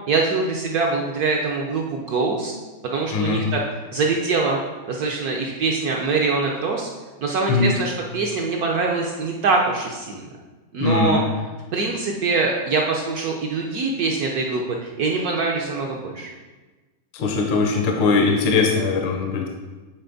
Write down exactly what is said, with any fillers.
Я открыл для себя благодаря этому группу Ghost, потому что у Мгм, них так мгм. залетела достаточно их песня "Marry on a Cross". Но самое Мгм, интересное, мгм. что песня мне понравилась не так уж и сильно. Но, М. в принципе, я послушал и другие песни этой группы, и они понравились намного больше. Слушай, это очень такое интересное, наверно, наблюдение.